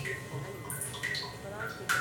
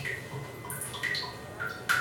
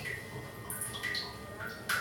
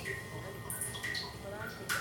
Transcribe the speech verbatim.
(no speech)